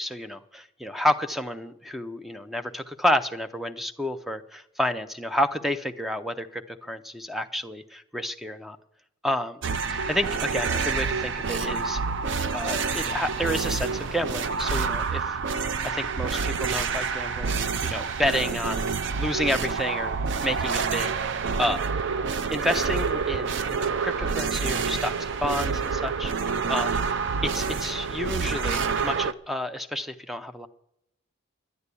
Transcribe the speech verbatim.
So, you know, you know, how could someone who, you know, never took a class or never went to school for finance, you know, how could they figure out whether cryptocurrency is actually risky or not? Um, I think, again, a good way to think of it is uh, it ha- there is a sense of gambling. So, you know, if I think most people know about gambling, you know, betting on losing everything or making it big. Uh, investing in cryptocurrency or stocks and bonds and such, um, it's it's usually much, uh, especially if you don't have a lot